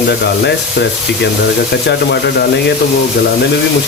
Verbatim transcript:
डालना है इस रेसिपी के अंदर। अगर कच्चा टमाटर डालेंगे तो वो गलाने में भी मुश्किल